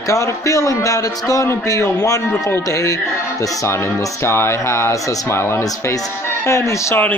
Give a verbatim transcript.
Got a feeling that it's gonna be a wonderful day. The sun in the sky has a smile on his face, and he's shining